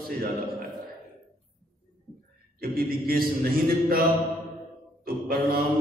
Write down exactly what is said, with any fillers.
सबसे ज्यादा फायदा है, क्योंकयदि केस नहीं निपटा तो परिणाम